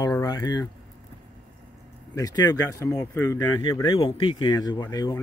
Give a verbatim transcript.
Right here. They still got some more food down here, but they want pecans is what they want.